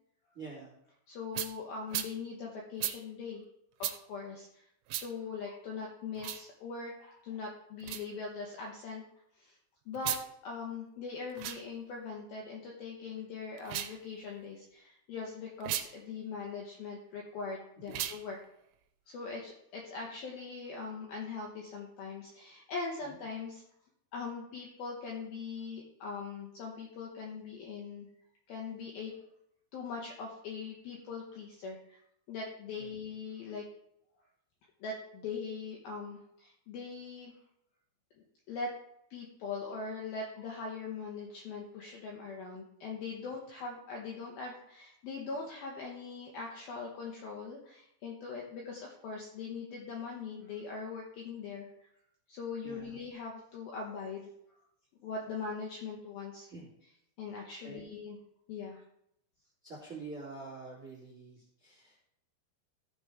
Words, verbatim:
Yeah. So um they need the vacation day, of course, to like to not miss work, to not be labeled as absent. But um they are being prevented into taking their um, vacation days just because the management required them to work. So it's it's actually um unhealthy sometimes. And sometimes um people can be um some people can be in can be a too much of a people pleaser, that they like that they um they let people or let the higher management push them around, and they don't have uh, they don't have they don't have any actual control into it, because of course they needed the money, they are working there. So you Yeah. really have to abide what the management wants. And And it, actually, yeah. it's actually uh really